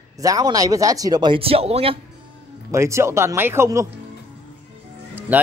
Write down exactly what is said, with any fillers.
Giá con này với giá chỉ là bảy triệu các bác nhá. bảy triệu toàn máy không thôi.